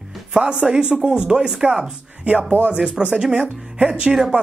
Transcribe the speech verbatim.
Faça isso com os dois cabos e, após esse procedimento, retire a